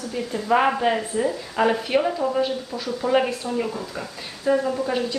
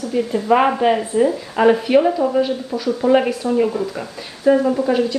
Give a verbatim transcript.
sobie dwa bezy, ale fioletowe, żeby poszły po lewej stronie ogródka. Zaraz Wam pokażę, gdzie